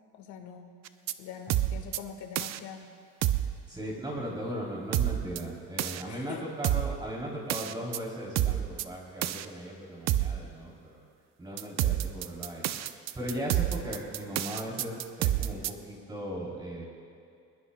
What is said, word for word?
O sea, no, ya no, pienso como que es demasiado. Sí, no, pero te juro, no, no es mentira. Eh, a mí me ha tocado, a mí me ha tocado dos veces decir a mi papá que hable con ella porque mañana, ¿no? Pero no es mentira, te juro, la hay. Pero ya sé porque mi mamá a veces es como un poquito, eh,